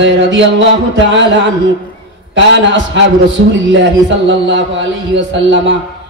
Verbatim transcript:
রাদিয়াল্লাহু তাআলা আনহু কানা আসহাবু রাসূলিল্লাহি সাল্লাল্লাহু আলাইহি ওয়াসাল্লাম